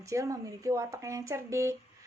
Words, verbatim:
kecil memiliki watak yang cerdik.